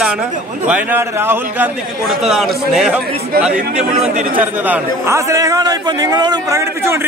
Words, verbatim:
വയനാട് രാഹുൽ ഗാന്ധിക്ക് കൊടുത്തതാണ് സ്നേഹം. അത് ഇന്ത്യ മുഴുവൻ തിരിച്ചറിഞ്ഞതാണ്. ആ സ്നേഹമാണ് ഇപ്പൊ നിങ്ങളോടും പ്രകടിപ്പിച്ചുകൊണ്ടിരിക്കുന്നത്.